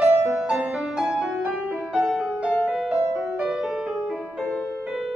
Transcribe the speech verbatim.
(no speech)